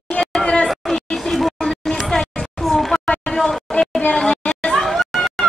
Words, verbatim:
Трибуны места по Павел Эвернес.